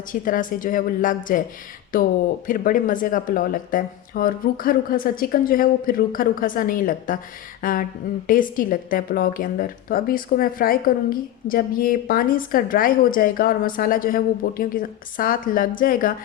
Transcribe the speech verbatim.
अच्छी तरह से जो है वो लग जाए तो फिर बड़े मज़े का पुलाव लगता है। और रूखा रूखा सा चिकन जो है वो फिर रूखा रूखा सा नहीं लगता, टेस्टी लगता है पुलाव के अंदर। तो अभी इसको मैं फ्राई करूँगी। जब ये पानी इसका ड्राई हो जाएगा और मसाला जो है वो बोटियों के साथ लग जाएगा